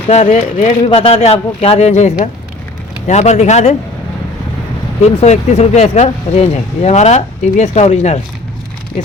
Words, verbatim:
इसका रे, रेट भी बता दे आपको क्या रेंज है इसका, यहाँ पर दिखा दे। तीन सौ इकतीस रुपये इसका रेंज है। ये हमारा टी वी एस का ओरिजिनल